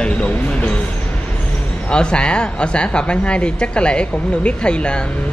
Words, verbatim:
đầy đủ mới được. Ở xã ở xã Phạm Văn Hai thì chắc có lẽ cũng được biết thầy là